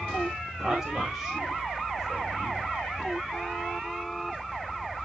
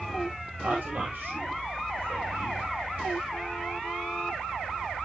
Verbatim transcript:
That's my shoe.